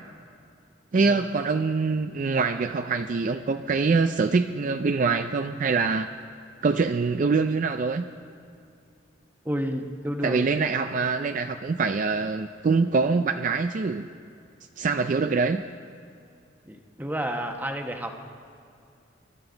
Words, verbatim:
Thế ờ, còn ông, ngoài việc học hành thì ông có cái ờ, sở thích ờ, bên ngoài không, hay là câu chuyện yêu đương như thế nào rồi? Ôi, yêu Tại vì đương. lên đại học mà, lên đại học cũng phải ờ, cũng có bạn gái chứ, sao mà thiếu được cái đấy. Đúng là ai lên đại học